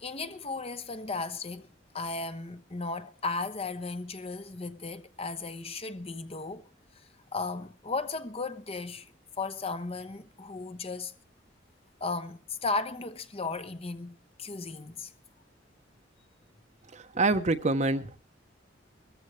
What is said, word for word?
Indian food is fantastic. I am not as adventurous with it as I should be, though. Um, what's a good dish for someone who just um, starting to explore Indian cuisines? I would recommend